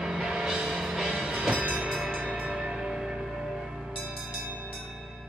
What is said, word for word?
(no speech)